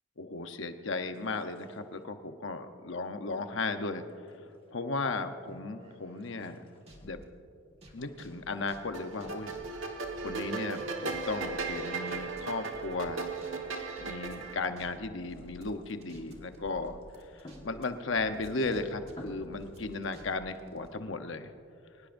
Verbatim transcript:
โอ้โฮ เสียใจมากเลยนะครับ แล้วก็ผมก็ร้อง ร้องไห้ด้วย เพราะว่าผม ผมเนี่ยแบบนึกถึงอนาคตเลยว่า อุ๊ย วันนี้เนี่ยผมต้องเห็นครอบครัว มีการงานที่ดี มีลูกที่ดี แล้วก็มัน มัน แพลน ไปเรื่อยเลยครับ คือมันจินตนาการในหัวทั้งหมดเลย